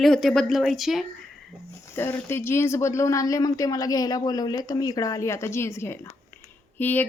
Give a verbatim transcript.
होते बदलवायचे, तर ते जीन्स बदलवून आणले. मग ते मला घ्यायला बोलवले, तर मी इकडं आली आता जीन्स घ्यायला. ही एक